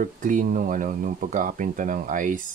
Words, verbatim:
clean nung ano nung pagkakapinta ng eyes.